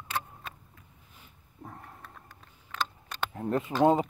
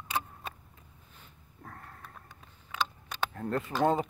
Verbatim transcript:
And this is one of the